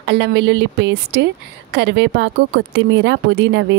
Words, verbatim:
అల్లం వెల్లుల్లి పేస్ట్, కరివేపాకు, కొత్తిమీర, పుదీనా